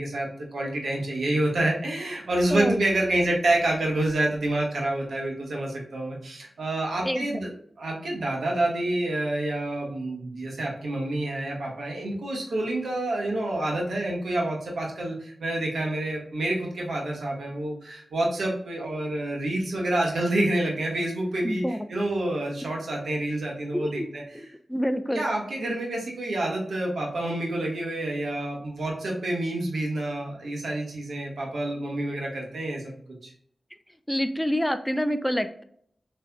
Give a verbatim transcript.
के साथ quality time चाहिए ही होता है और उस वक़्त हुँ, भी अगर कहीं से अटैक आकर घुस जाए तो दिमाग खराब होता है, बिल्कुल समझ सकता हूँ मैं। अ, आपके एकदम। द आपके दादा-दादी अ, या उम, जैसे आपकी मम्मी हैं या पापा हैं, इनको स्क्रॉलिंग का यू नो आदत है इनको या व्हाट्सएप आजकल मैंने देखा है मेरे मेरे खुद के फादर साहब हैं, वो व्हाट्सएप पे और रील्स वगैरह आजकल देखने लग गए हैं, फेसबुक पे भी यू नो शॉर्ट्स आते हैं, रील्स आती हैं तो वो देखते हैं। क्या बिल्कुल। आपके घर में भी ऐसी कोई आदत पापा-मम्मी को लगी हुई है या व्हाट्सएप पे मीम्स भेजना, ये सारी चीज़ें पापा-मम्मी वगैरह करते हैं ये सब कुछ? लिटरली आपने ना मेरे को लग